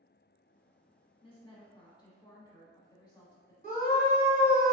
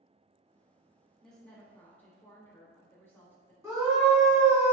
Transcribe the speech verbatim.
This Metacroft informed her of the result of the